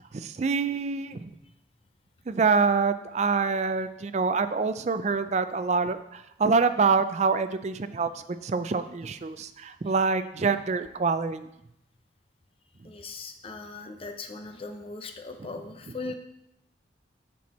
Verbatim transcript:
See that I, you know, I've also heard that a lot, of, a lot about how education helps with social issues like gender equality. Yes, uh, that's one of the most uh, powerful